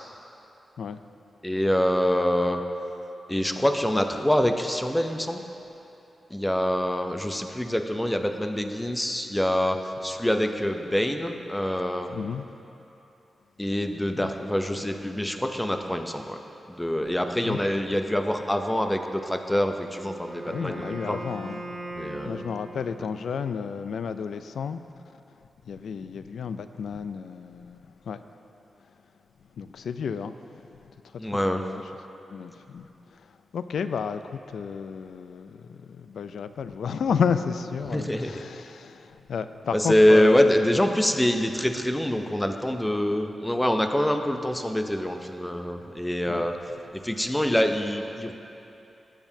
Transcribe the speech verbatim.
Ouais. Et, euh, et je crois qu'il y en a trois avec Christian Bale, il me semble. Il y a, je sais plus exactement, il y a Batman Begins, il y a celui avec Bane, euh, mm-hmm. et de Dark, enfin, je sais plus, mais je crois qu'il y en a trois, il me semble. Ouais. De, et après, il y en a, il y a dû avoir avant avec d'autres acteurs, effectivement, enfin des Batman. Oui, il y a eu avant. Hein. Et, euh... Moi, je me rappelle, étant jeune, euh, même adolescent, il y avait, il y avait eu un Batman. Euh... Ouais. Donc c'est vieux, hein. C'est très très ouais, vieux. Ouais. Ok, bah écoute. Euh... Bah, j'irai pas le voir, c'est sûr. euh, par bah, contre, euh... ouais, déjà en plus il est, il est très très long, donc on a le temps de, ouais, on a quand même un peu le temps de s'embêter durant le film. Et euh, effectivement, il a, il, il...